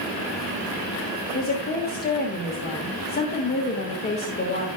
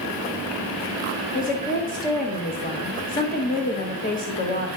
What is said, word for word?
There's a great stirring in this line, something moving on the face of the water.